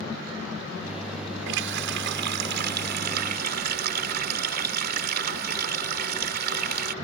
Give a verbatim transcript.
(no speech)